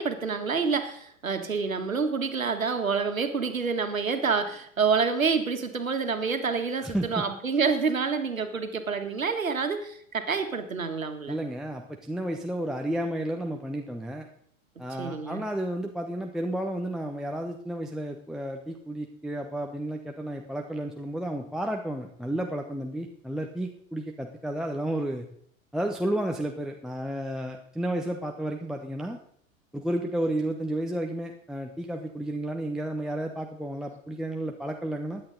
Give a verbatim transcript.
படுத்துனாங்களா? இல்ல அ சரி நம்மளும் குடிக்கலாம். அதான் உலகமே குடிக்குது. நம்ம ஏன் த உலகமே இப்படி சுத்தும்பொழுது நம்ம ஏன் தலைகீழா சுத்தணும் அப்படிங்கிறதுனால நீங்க குடிக்க பழகுனீங்களா? இல்ல யாராவது கட்டாயப்படுத்துனாங்களா உங்கள? இல்லங்க. அப்ப சின்ன வயசுல ஒரு அறியாமையில நம்ம பண்ணிட்டோங்க. ஆ சரிங்க. ஆனா அது வந்து பார்த்தீங்கன்னா, பெரும்பாலும் வந்து நான் யாராவது சின்ன வயசுல அ டீ குடிக்கிறியாப்பா? அப்படின்லாம் கேட்டா, நான் பழக்கம் இல்லன்னு சொல்லும்போது அவங்க பாராட்டுவாங்க. நல்ல பழக்கம் தம்பி. நல்லா டீ குடிக்க கத்துக்காத. அதெல்லாம் ஒரு அதாவது சொல்லுவாங்க சில பேரு. நான் சின்ன வயசுல பார்த்த வரைக்கும் பார்த்தீங்கன்னா, ஒரு குறிப்பிட்ட ஒரு இருபத்தி ஐந்து வயசு வரைக்குமே அ டீ, காஃபி குடிக்கிறீங்களான்னு எங்கேயாவது நம்ம யாரையாவது பார்க்க போவோம்ல. அப்ப குடிக்கிறாங்களா? இல்ல பழக்கம் இல்லங்கன்னா